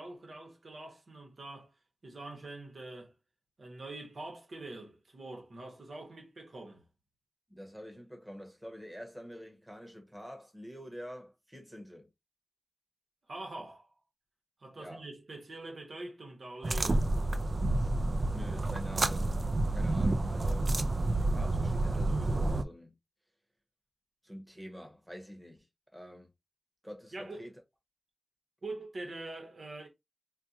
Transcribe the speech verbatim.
auch rausgelassen und da ist anscheinend äh, ein neuer Papst gewählt worden. Hast du das auch mitbekommen? Das habe ich mitbekommen. Das ist, glaube ich, der erste amerikanische Papst, Leo der vierzehnte. Aha. Hat das ja eine spezielle Bedeutung da, Leo? Nö, keine Ahnung. Keine Ahnung. Also, die Papstgeschichte ist ja sowieso so ein, so ein Thema. Weiß ich nicht. Ähm, Gottes ja, Vertreter. Gut, gut der äh,